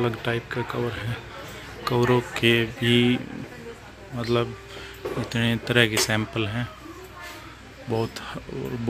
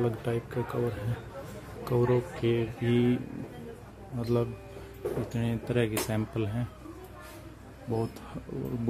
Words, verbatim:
अलग टाइप का कवर है। कवरों के भी मतलब इतने तरह के सैंपल हैं बहुत।